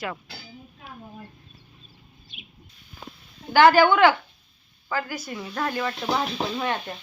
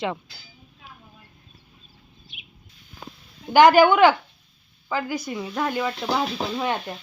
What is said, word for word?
चल दाद्या उरक पडदिशीने झाली वाटतं भाजी पण होय आता